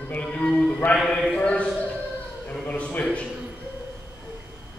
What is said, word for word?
We're going to do the right leg first, then we're going to switch.